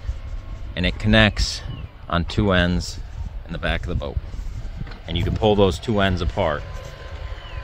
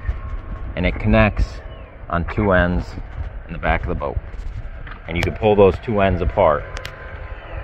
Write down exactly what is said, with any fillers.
and it connects on two ends in the back of the boat. And you can pull those two ends apart